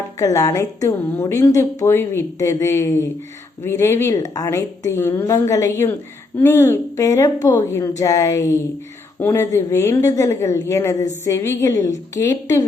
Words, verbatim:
நாட்கள் அனைத்தும் முடிந்து போய்விட்டது. விரைவில் அனைத்து இன்பங்களையும் நீ பெறப்போகின்றாய். உனது வேண்டுதல்கள் எனது செவிகளில் கேட்டு